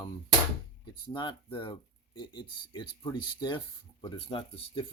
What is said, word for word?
Um, it's not the, it, it's, it's pretty stiff, but it's not the stiffest.